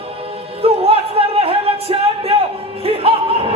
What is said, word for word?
तू वाचणार हे लक्षात ठेव.